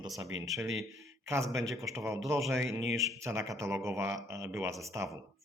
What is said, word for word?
do Sabin, czyli kask będzie kosztował drożej niż cena katalogowa była zestawu.